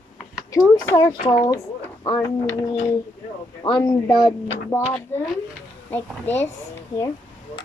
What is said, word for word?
two circles on the on the bottom, like this here.